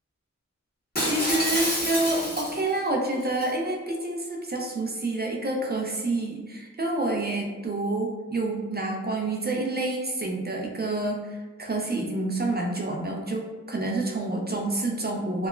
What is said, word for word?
其实就 OK 啦，我觉得，因为毕竟是比较熟悉的一个科系，因为我也读有拿关于这一类型的一个科系，已经算蛮久了，没有，就可能是从我中四、中五啊。